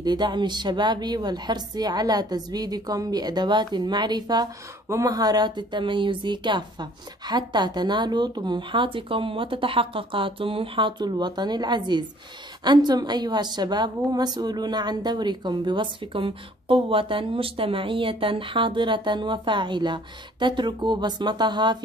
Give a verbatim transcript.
لدعم الشباب والحرص على تزويدكم بأدوات المعرفة ومهارات التميز كافة حتى تنالوا طموحاتكم وتتحقق طموحات الوطن العزيز. أنتم أيها الشباب مسؤولون عن دوركم بوصفكم قوة مجتمعية حاضرة وفاعلة تترك بصمتها في